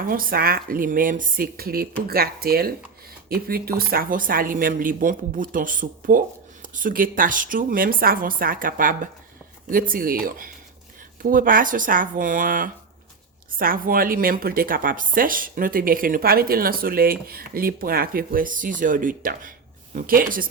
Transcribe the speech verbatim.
Savon ça lui-même c'est clé pour gratter et puis tout savon ça lui-même li bon pour bouton sous peau, sous get tache tout, même savon ça capable retirer yo. Pour préparation savon savon lui-même pour être capable sèche, notez bien que nous pas mettre dans le soleil, li prend à peu près six heures de temps. OK?